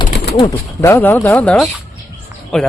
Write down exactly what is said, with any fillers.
ও তো দাঁড়া দাঁড়া দাঁড়া দাঁড়া ওই